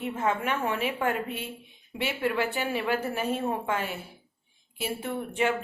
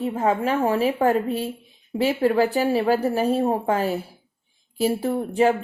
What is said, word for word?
की भावना होने पर भी वे प्रवचन निबद्ध नहीं हो पाए, किंतु जब